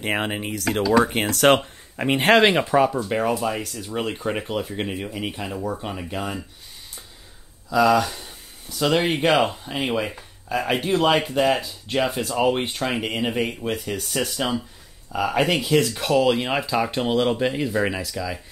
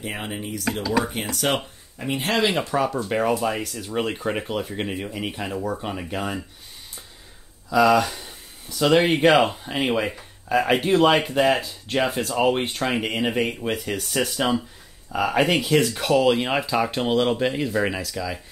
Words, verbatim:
down and easy to work in. So, I mean, having a proper barrel vise is really critical if you're going to do any kind of work on a gun. Uh, so there you go. Anyway, I, I do like that Jeff is always trying to innovate with his system. Uh, I think his goal, you know, I've talked to him a little bit. He's a very nice guy.